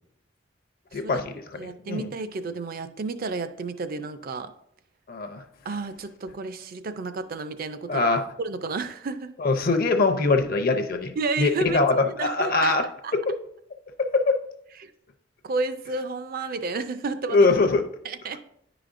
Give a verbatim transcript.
テレパシーですかね。やってみたうん。いけど、でもやってみたらやってみたで、なんか、あああ、ちょっとこれ知りたくなかったなみたいなこと起こあるのかな。ー、すげえ文句言われてたら嫌ですよね。ね、いやいや、めっちゃ笑った。ああ、こいつほんまみたいな頭の中うん、